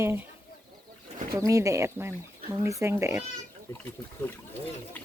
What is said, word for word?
บ่มีแดดมันบ่มีแสงแดด